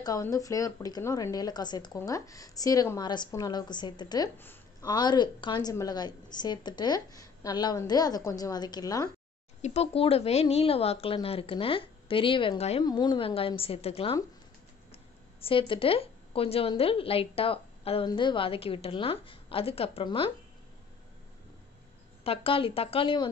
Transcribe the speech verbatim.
ஏலக்காய் வந்து ஃப்ளேவர் பிடிக்கணும், ரெண்டு ஏலக்காய் சேர்த்துக்கோங்க. சீரகம் அரை ஸ்பூன் அளவுக்கு சேர்த்துட்டு ஆறு காஞ்ச மிளகாய் சேர்த்துட்டு நல்லா வந்து அதை கொஞ்சம் வதக்கிடலாம். இப்போ கூடவே நீல வாக்கில் நறுக்குன பெரிய வெங்காயம் மூணு வெங்காயம் சேர்த்துக்கலாம். சேர்த்துட்டு கொஞ்சம் வந்து லைட்டாக அதை வந்து வதக்கி விட்டுடலாம். அதுக்கப்புறமா தக்காளி தக்காளியும் வந்து